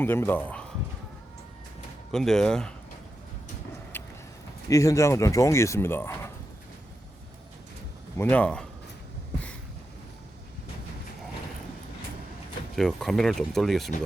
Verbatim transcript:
됩니다. 근데 이 현장은 좀 좋은 게 있습니다. 뭐냐, 제가 카메라를 좀 돌리겠습니다.